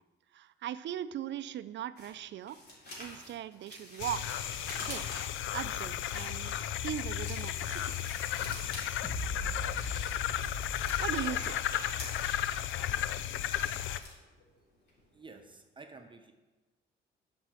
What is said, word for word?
I feel tourists should not rush here. Instead, they should walk, sit, observe, and feel the rhythm of the city. What do you think? Yes, I completely